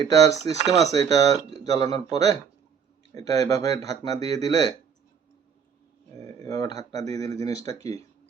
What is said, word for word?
এটার সিস্টেম আছে, এটা জ্বালানোর পরে এটা এভাবে ঢাকনা দিয়ে দিলে এভাবে ঢাকনা দিয়ে দিলে জিনিসটা কি